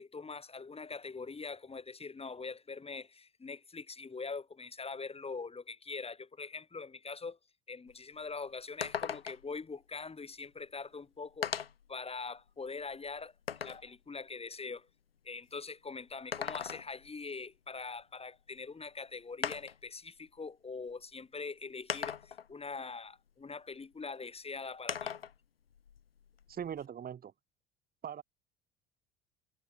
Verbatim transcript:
tomas alguna categoría, como es decir, no, voy a verme Netflix y voy a comenzar a ver lo, lo que quiera. Yo, por ejemplo, en mi caso, en muchísimas de las ocasiones es como que voy buscando y siempre tardo un poco para poder hallar la película que deseo. Entonces, comentame, ¿cómo haces allí eh, para, para tener una categoría en específico o siempre elegir una, una película deseada para ti? Sí, mira, te comento. Para